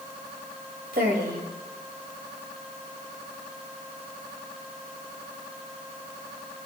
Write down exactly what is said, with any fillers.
thirty,